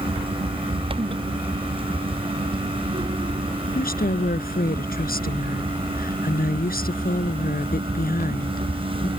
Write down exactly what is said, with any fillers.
First I were afraid of trusting her, and I used to follow her a bit behind.